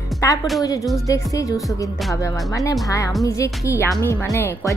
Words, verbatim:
তারপরে ওই যে জুস দেখছি, জুসও কিনতে হবে আমার। মানে ভাই আমি যে কি আমি মানে